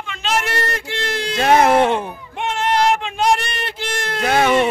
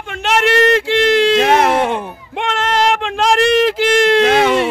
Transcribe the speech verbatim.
भंडारी की जय हो।